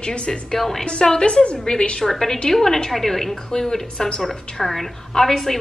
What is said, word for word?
juices going. So this is really short, but I do want to try to include some sort of turn. Obviously